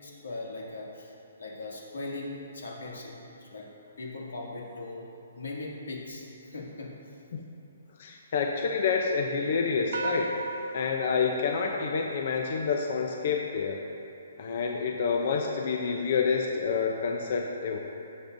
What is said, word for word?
uh, like a like a squatting championship. Like people compete to mimic pigs. Actually, that's uh, hilarious, right? And I cannot even imagine the soundscape there. And it uh, must be the weirdest uh, concert ever.